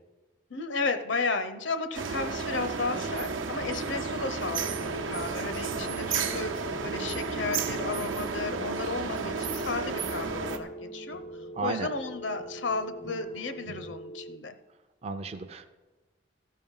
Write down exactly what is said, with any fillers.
Hı hı, evet, bayağı ince ama Türk kahvesi biraz daha sert ama espresso da sağlıklı bir kahve. Hani, içinde çünkü böyle şekerdir, aromadır, onlar olmadığı için sade bir kahve olarak geçiyor. O yüzden Aynen. onun da sağlıklı diyebiliriz onun için de. Anlaşıldı.